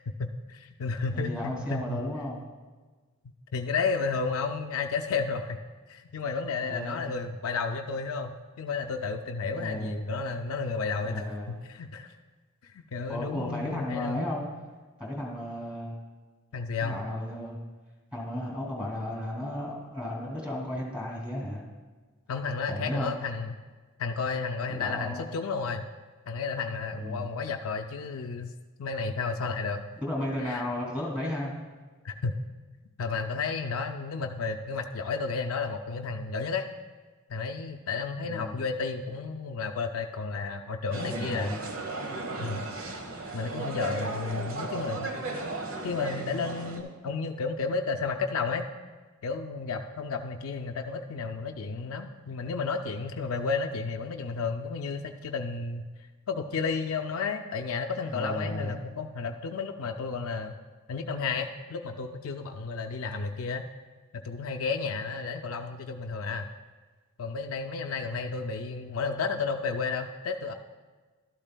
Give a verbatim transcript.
Tại vì là ông xem mà rồi đúng không? Thì cái đấy bình thường mà ông ai chả xem rồi, nhưng mà vấn đề đây là nó là À, người bày đầu cho tôi, hiểu không, chứ không phải là tôi tự tìm hiểu hay gì, à, nó là nó là người bày đầu cho tôi. à. Kiểu Ủa, ủa phải cái đúng thằng ấy mà ấy đâu. không? Phải cái thằng mà Thằng gì nó không? bảo là ờ, thằng mà ông ông bảo là, là nó là nó cho ông coi hentai này kia hả? Không, thằng đó là Phải khác đấy nữa, không? thằng thằng coi thằng coi hiện tại là thằng xuất Ồ, chúng luôn rồi. Thằng ấy là thằng là quá, ừ. quá giật rồi chứ, mấy này sao sao lại được. Đúng là mây tay nào rớt được đấy ha. Thật mà tôi thấy thằng đó, nếu mà về cái mặt giỏi tôi nghĩ thằng đó là một trong những thằng giỏi nhất ấy. Thằng ấy tại ông thấy nó học u i tê cũng là qualified, còn là hội trưởng này kia rồi. Ừ. Mà nó cũng bây giờ nói chung là khi mà đã lên, ông như kiểu kiểu biết là sao mặt cách lòng ấy, kiểu gặp không gặp này kia thì người ta cũng ít khi nào mà nói chuyện lắm, nhưng mà nếu mà nói chuyện khi mà về quê nói chuyện thì vẫn nói chuyện bình thường, giống như sẽ chưa từng có cuộc chia ly như ông nói ấy. Tại nhà nó có sân cầu lông ấy, nên là cũng có hồi đợt trước mấy lúc mà tôi còn là năm nhất năm hai ấy, lúc mà tôi chưa có bận gọi là đi làm này kia ấy, là tôi cũng hay ghé nhà nó đánh cầu lông cho chung bình thường à. Còn mấy đây mấy năm nay gần đây tôi bị mỗi lần Tết là tôi đâu có về quê đâu, Tết tôi